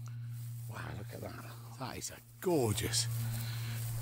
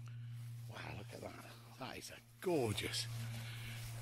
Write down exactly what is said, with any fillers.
Wow, look at that. That is a gorgeous